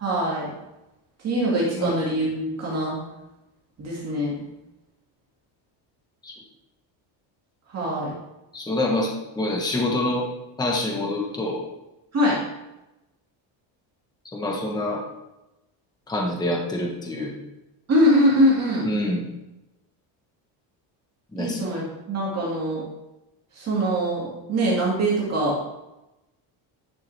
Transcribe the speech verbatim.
はい。っていうのが一番の理由かな、ですね。はい。そうだ、まあ、ごめんなさい、仕事の話に戻ると、はい。そまあ、そんな感じでやってるっていう。うんうんうんうん。うん。ね。ですよね。なんかあの、その、ね、南米とか、